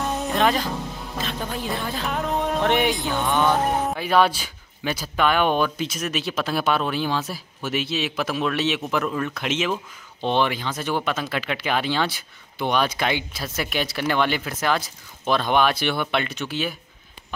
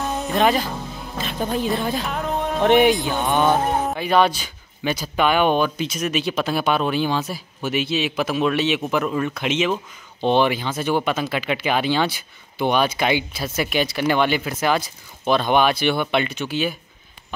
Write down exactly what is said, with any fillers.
इधर आजा, इधर भाई इधर आजा। अरे यार गाइस आज मैं छत पे आया और पीछे से देखिए पतंगें पार हो रही हैं वहाँ से। वो देखिए एक पतंग उड़ रही है, एक ऊपर उड़ खड़ी है वो, और यहाँ से जो पतंग कट कट के आ रही हैं आज। तो आज काइट छत से कैच करने वाले फिर से आज, और हवा आज जो है पलट चुकी है।